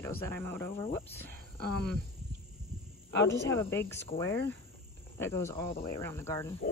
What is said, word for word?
Those that I mowed over, whoops. Um, I'll just have a big square that goes all the way around the garden.